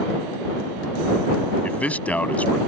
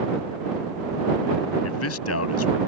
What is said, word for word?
If this doubt is right,